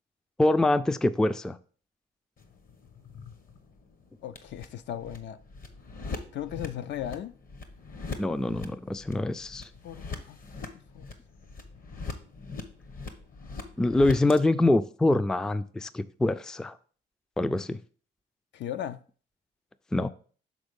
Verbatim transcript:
Forma antes que fuerza. Ok, esta está buena. Creo que ese es real. No, no, no, no, no, ese no es. Lo hice más bien como forma antes que fuerza. O algo así. Fiora. No.